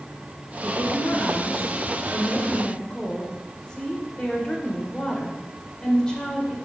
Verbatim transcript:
If they do not answer, then making at the coal, see, they are dripping with water, and the child